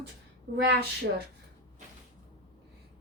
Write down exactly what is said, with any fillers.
Rasher.